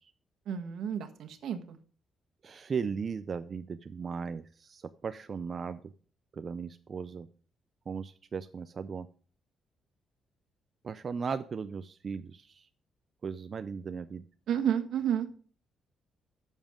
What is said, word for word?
Hum, bastante tempo. Feliz da vida demais, apaixonado pela minha esposa, como se tivesse começado ontem. Apaixonado pelos meus filhos, coisas mais lindas da minha vida. Uhum, uhum.